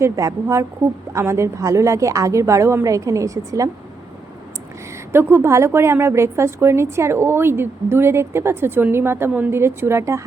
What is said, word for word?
এর ব্যবহার খুব আমাদের ভালো লাগে। আগের বারেও আমরা এখানে এসেছিলাম। তো খুব ভালো করে আমরা ব্রেকফাস্ট করে নিচ্ছি। আর ওই দূরে দেখতে পাচ্ছ চণ্ডীমাতা মন্দিরের চূড়াটা